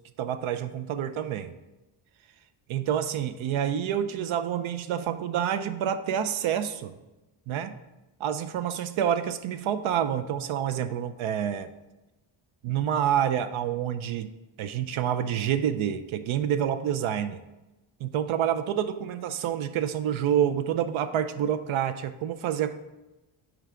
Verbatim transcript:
que estava atrás de um computador também. Então, assim, e aí eu utilizava o ambiente da faculdade para ter acesso, né, às informações teóricas que me faltavam. Então, sei lá, um exemplo, é, numa área onde a gente chamava de G D D, que é Game Development Design. Então, eu trabalhava toda a documentação de criação do jogo, toda a parte burocrática, como fazer